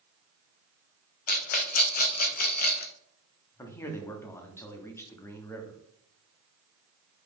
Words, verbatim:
From here they worked on until they reached the Green River.